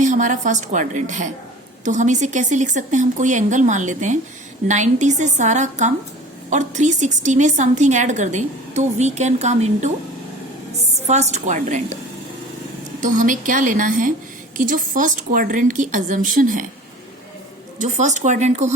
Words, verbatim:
हमारा first quadrant है, तो हम इसे कैसे लिख सकते हैं? हम कोई एंगल मान लेते हैं, नाइन्टी से सारा कम और थ्री सिक्सटी में समथिंग ऐड कर दें तो we can come into first quadrant. तो हमें क्या लेना है कि जो फर्स्ट क्वाड्रेंट की अजम्पशन है, जो फर्स्ट क्वाड्रेंट को